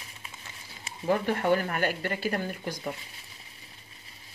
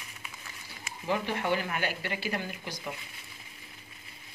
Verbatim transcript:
برضو حوالي معلقه كبيره كده من الكزبره.